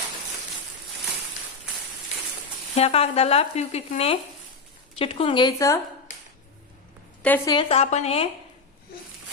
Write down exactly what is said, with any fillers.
ह्या कागदाला फेविक्विकने चिटकून घ्यायचं. तसेच आपण हे